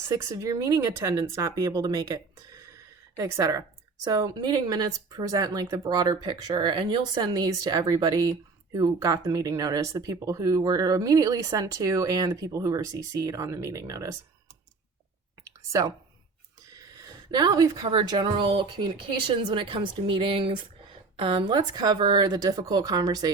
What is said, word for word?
six of your meeting attendants not be able to make it, et cetera. So meeting minutes present like the broader picture, and you'll send these to everybody who got the meeting notice, the people who were immediately sent to, and the people who were C C'd on the meeting notice. So now that we've covered general communications when it comes to meetings, um, let's cover the difficult conversations